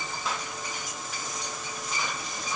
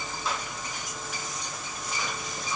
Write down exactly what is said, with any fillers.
(no speech)